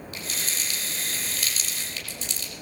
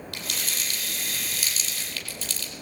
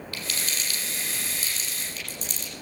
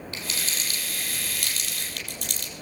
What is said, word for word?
(no speech)